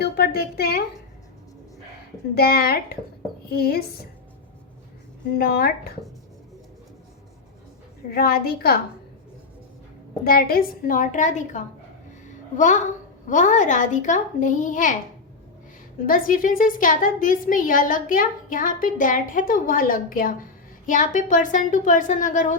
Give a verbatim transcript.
ऊपर देखते हैं, that is not Radhika, that is not Radhika, वह वह राधिका नहीं है। बस डिफरेंसेस क्या था, दिस में यह लग गया, यहाँ पे दैट है तो वह लग गया। यहाँ पे पर्सन टू पर्सन अगर हो